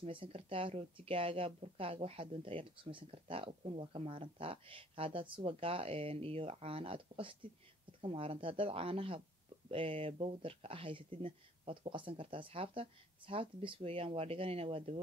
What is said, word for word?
samaysan kartaa rootigaaga burkaaga waxa doonta ayaad ku samaysan kartaa ukun waa ka maarantaa hadaad subaga iyo caano aad ku qastid waad ka maarantaa dad caanaha bowdarka ah haysatidna waad ku qasan kartaa asxaabta asxaabta bis weeyaan waa dhiganayna waa